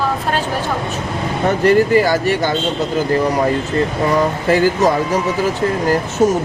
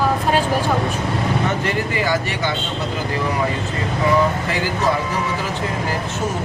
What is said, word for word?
ફરજ બજાવું છું. જે રીતે આજે એક આવેદનપત્ર દેવામાં આવ્યું છે, કઈ રીતનું આવેદનપત્ર છે ને શું